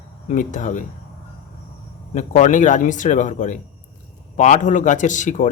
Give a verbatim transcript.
মিথ্যা হবে। না কর্ণিক রাজমিস্ত্রিরা ব্যবহার করে। পাট হলো গাছের শিকড়,